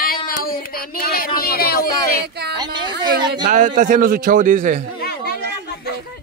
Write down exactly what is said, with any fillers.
Mire, mire usted. Está haciendo su show, dice.